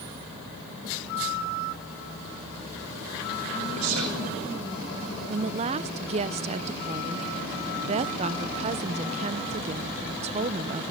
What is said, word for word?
When the last guest had departed, Beth got her cousins and Kenneth together and told them of